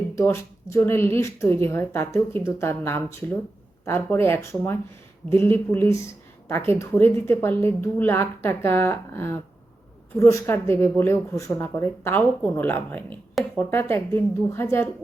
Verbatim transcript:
দশ জনের লিস্ট তৈরি হয়, তাতেও কিন্তু তার নাম ছিল। তারপরে এক সময় দিল্লি পুলিশ তাকে ধরে দিতে পারলে দু লাখ টাকা পুরস্কার দেবে বলেও ঘোষণা করে, তাও কোনো লাভ হয়নি। হঠাৎ একদিন দু হাজার